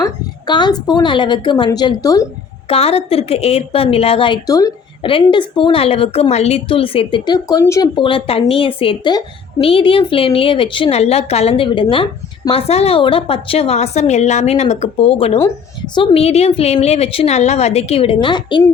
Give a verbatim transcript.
கால் spoon அளவுக்கு மஞ்சள் தூள், காரத்திற்கு ஏற்ப மிளகாய் தூள், ரெண்டு ஸ்பூன் அளவுக்கு மல்லித்தூள் சேர்த்துட்டு கொஞ்சம் போல் தண்ணியை சேர்த்து மீடியம் ஃப்ளேம்லேயே வச்சு நல்லா கலந்து விடுங்க. மசாலாவோட பச்சை வாசம் எல்லாமே நமக்கு போகணும். ஸோ மீடியம் ஃப்ளேம்லேயே வச்சு நல்லா வதக்கி விடுங்க. இந்த